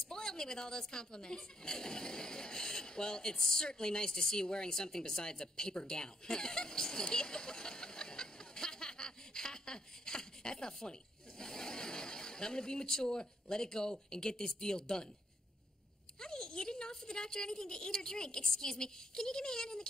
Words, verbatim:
Spoiled me with all those compliments. Well, it's certainly nice to see you wearing something besides a paper gown. That's not funny. I'm gonna be mature, let it go, and get this deal done. Honey, you didn't offer the doctor anything to eat or drink. Excuse me. Can you give me a hand in the